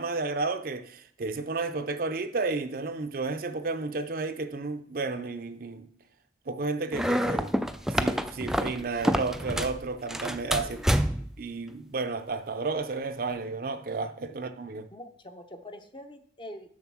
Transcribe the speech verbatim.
más de agrado que, que irse por una discoteca ahorita y entonces los muchachos, esa época de muchachos ahí que tú no, bueno, ni, ni, ni- poca gente que, que si, cifrina, el otro, el otro, cantando, así, y bueno, hasta, hasta droga se ve esa vaina, digo, no, que va, esto no es conmigo. Mucho, mucho. Por eso evi- evi-